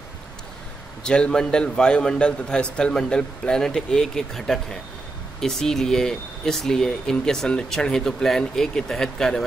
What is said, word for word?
जलमंडल, वायुमंडल तथा स्थलमंडल प्लैनेट ए के घटक हैं। इसीलिए इसलिए इनके संरक्षण हेतु प्लान ए के तहत कार्रवाई